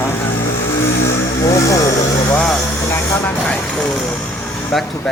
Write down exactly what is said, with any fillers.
โอ้โหแบบว่าร้านข้าวหน้าไก่คือ back to back